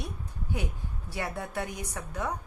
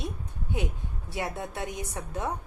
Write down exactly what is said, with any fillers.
है। ज़्यादातर ये शब्द